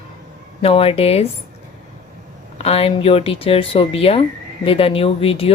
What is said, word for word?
Nowadays, I'm your teacher Sobia with a new video.